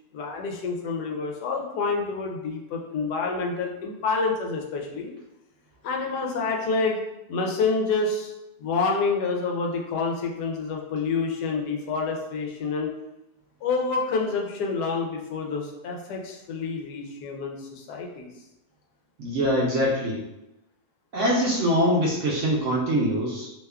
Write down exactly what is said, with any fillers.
vanishing from rivers all point toward deeper environmental imbalances, especially. Animals act like messengers warning us about the consequences of pollution, deforestation, and overconsumption long before those effects fully reach human societies. Yeah, exactly. As this long discussion continues,